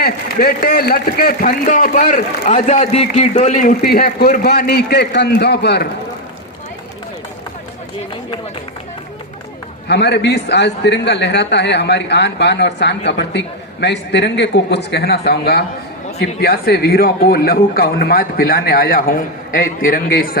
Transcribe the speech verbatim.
बेटे लटके फंदों पर आजादी की डोली उठी है कुर्बानी के कंधों पर। हमारे बीच आज तिरंगा लहराता है, हमारी आन बान और शान का प्रतीक। मैं इस तिरंगे को कुछ कहना चाहूंगा कि प्यासे वीरों को लहू का उन्माद पिलाने आया हूं, ए तिरंगे।